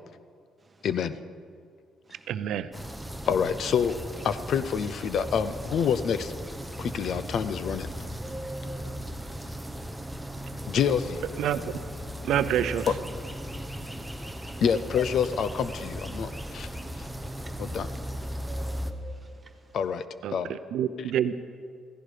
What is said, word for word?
Amen. Amen. All right, so I've prayed for you, Frida. Um, who was next? Quickly, our time is running. J L C. My, my Precious. Yeah, Precious, I'll come to you. I'm not, not done. All right. Okay. Um,